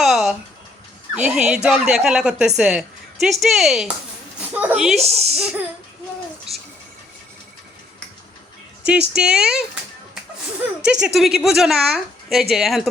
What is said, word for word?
ইহি জল দিয়ে খেলা করতেছে চিষ্টি ইস চিষ্টি চিষ্টি তুমি কি বুঝো না এই যে এখন